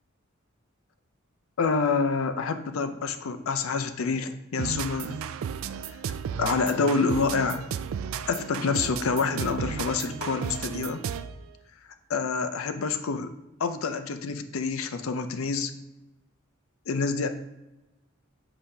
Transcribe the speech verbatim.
آه، أحب طيب أشكر أحسن حاجة في التاريخ يان سومر على أداؤه الرائع. أثبت نفسه كواحد من أفضل حراس الكرة المستديرة. آه، أحب أشكر أفضل أرجنتيني في التاريخ لوتارو مارتينيز. الناس دي